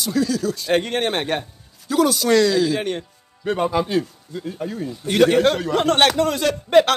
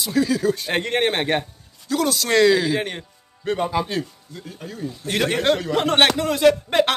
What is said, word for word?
Hey, give me a guy. You're gonna swing. Hey, babe, I'm, I'm in. Are you in? You don't, you, uh, no, no, like, no, no, say, babe, I'm